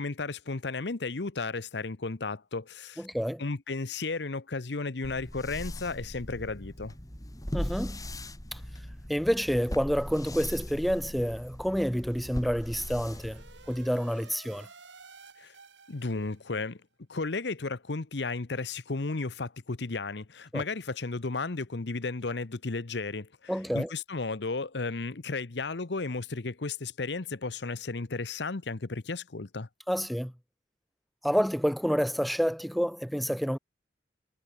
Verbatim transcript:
Commentare spontaneamente aiuta a restare in contatto. Okay. Un pensiero in occasione di una ricorrenza è sempre gradito. Mh-mh. E invece quando racconto queste esperienze, come evito di sembrare distante o di dare una lezione? Dunque, collega i tuoi racconti a interessi comuni o fatti quotidiani, Eh, magari facendo domande o condividendo aneddoti leggeri. In okay. questo modo, ehm, crei dialogo e mostri che queste esperienze possono essere interessanti anche per chi ascolta. Ah sì? A volte qualcuno resta scettico e pensa che non